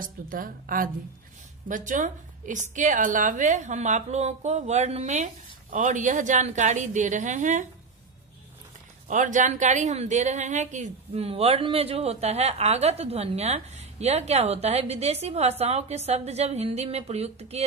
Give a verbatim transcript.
वस्तुता आदि। बच्चों, इसके अलावे हम आप लोगों को वर्ण में और यह जानकारी दे रहे हैं और जानकारी हम दे रहे हैं कि वर्ण में जो होता है आगत ध्वनियां, यह क्या होता है, विदेशी भाषाओं के शब्द जब हिंदी में प्रयुक्त किए